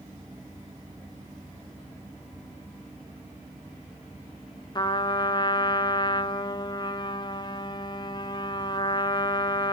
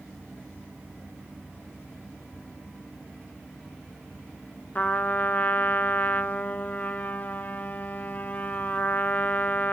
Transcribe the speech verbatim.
(no speech)